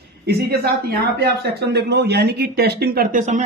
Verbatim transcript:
इसी के साथ यहाँ पे आप सेक्शन देख लो, यानी कि टेस्टिंग करते समय